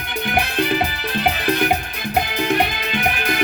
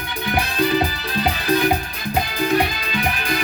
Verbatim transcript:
(no speech)